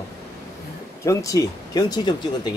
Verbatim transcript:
경치, 경치 좀 찍을 때